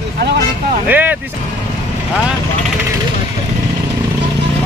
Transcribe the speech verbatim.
ఏ